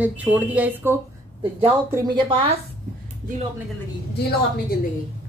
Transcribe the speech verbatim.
छोड़ दिया इसको, तो जाओ कृमि के पास, जी लो अपनी जिंदगी, जी लो अपनी जिंदगी।